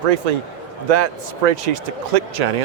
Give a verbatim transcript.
Briefly, that spreadsheet's to click journey.